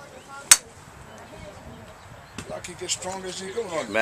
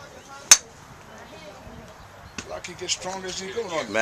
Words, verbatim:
Like he gets stronger as he goes on.